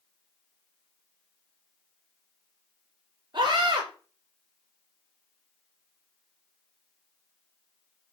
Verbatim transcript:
(no speech)